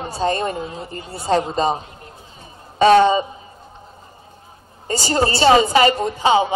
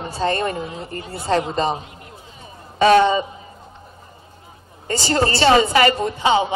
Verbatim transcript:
才为你们一定猜不到。呃，也许我叫猜不到吧。